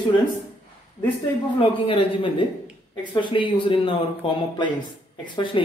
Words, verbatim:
Students, this type of locking arrangement especially used in our home appliance, especially